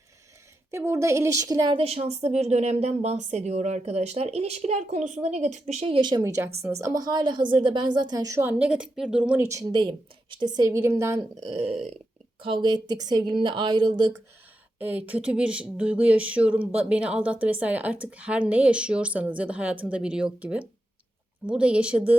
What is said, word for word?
Ve burada ilişkilerde şanslı bir dönemden bahsediyor arkadaşlar. İlişkiler konusunda negatif bir şey yaşamayacaksınız. Ama hala hazırda ben zaten şu an negatif bir durumun içindeyim. İşte sevgilimden e, kavga ettik, sevgilimle ayrıldık. E, kötü bir duygu yaşıyorum, beni aldattı vesaire. Artık her ne yaşıyorsanız ya da hayatımda biri yok gibi. Burada yaşadığı